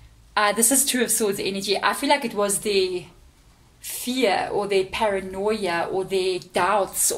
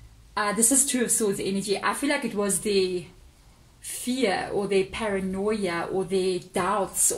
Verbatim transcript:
Uh, this is Two of Swords energy. I feel like it was their fear or their paranoia or their doubts